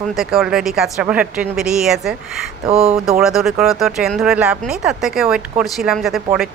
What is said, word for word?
ঘুম থেকে already কাঁচরাপাড়ার train বেরিয়ে গেছে, তো দৌড়াদৌড়ি করে তো ট্রেন ধরে লাভ নেই, তার থেকে ওয়েট করছিলাম যাতে পরের